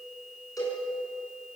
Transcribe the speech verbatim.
(no speech)